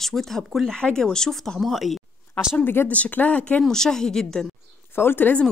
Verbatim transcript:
اشوتها بكل حاجة واشوف طعمها ايه، عشان بجد شكلها كان مشهي جدا، فقلت لازم